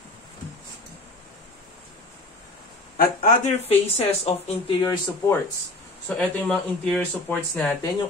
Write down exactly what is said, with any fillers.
At other phases of interior supports. So, ito yung mga interior supports natin. Yung